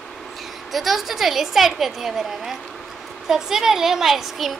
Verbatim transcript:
तो दोस्तों चलिए स्टार्ट करते हैं बनाना। सबसे पहले हम आइसक्रीम